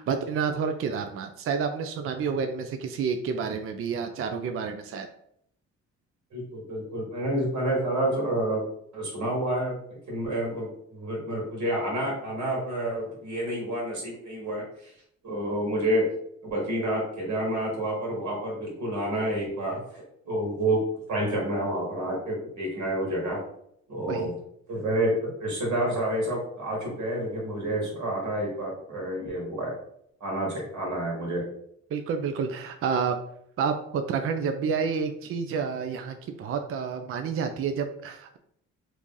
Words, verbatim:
बद्रीनाथ और केदारनाथ शायद आपने सुना भी होगा इनमें से किसी एक के बारे में भी या चारों के बारे में शायद। बिल्कुल, बिल्कुल। मैंने मैंने ज़्यादा अ, सुना हुआ है लेकिन मैं ब म म मुझे आना आना अ, ये नहीं हुआ, नसीब नहीं हुआ है। तो मुझे बद्रीनाथ, केदारनाथ वहाँ पर वहाँ पर बिल्कुल आना है एक बार। तो वो ट्राई करना है, वहाँ पर आके देखना है वो जगह। तो वही। तो मेरे रिश्तेदार सारे सब आ चुके हैं लेकिन मुझे स आना एक बार अ, ये हुआ है, आना च आना है मुझे। बिल्कुल बिल्कुल। आ, आप उत्तराखंड जब भी आए एक चीज अ, यहाँ की बहुत अ, मानी जाती है। जब